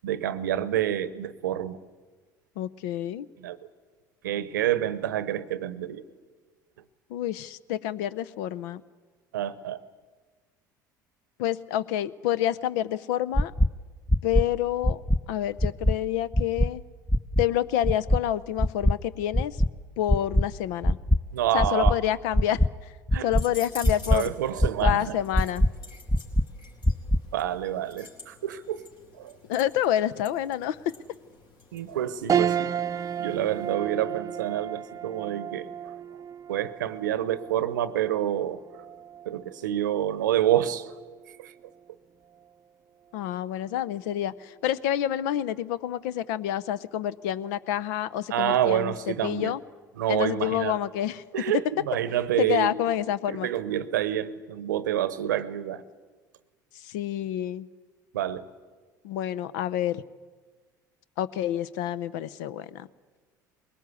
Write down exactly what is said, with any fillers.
de cambiar de, de forma. Ok. Imagínate. ¿Qué, qué desventaja crees que tendría? Uy, de cambiar de forma. Ajá. Pues, ok, podrías cambiar de forma, pero, a ver, yo creería que te bloquearías con la última forma que tienes por una semana. O sea, solo No, podrías cambiar, solo podrías cambiar una vez por por cada semana. semana. Vale, vale. Está buena, está buena, ¿no? Pues sí, pues sí. Yo la verdad hubiera pensado en algo así como de que puedes cambiar de forma, pero, pero qué sé yo, no de voz. Ah, bueno, esa también sería. Pero es que yo me lo imaginé tipo como que se cambiaba, o sea, se convertía en una caja o se Ah, convertía en un bueno, sí, también. cepillo. No, Entonces tipo imagínate, como que te quedaba como en imagínate esa que se forma. convierta ahí en un bote de basura que da. Sí. Vale. Bueno, a ver. Ok, esta me parece buena.